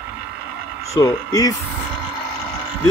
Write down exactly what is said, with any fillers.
So if